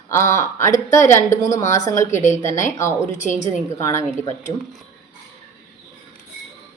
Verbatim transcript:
അടുത്ത രണ്ട് മൂന്ന് മാസങ്ങൾക്കിടയിൽ തന്നെ ഒരു ചേഞ്ച് നിങ്ങൾക്ക് കാണാൻ വേണ്ടി പറ്റും.